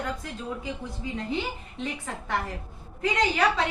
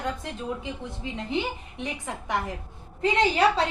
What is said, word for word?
तरफ से जोड़ के कुछ भी नहीं लिख सकता है। फिर यह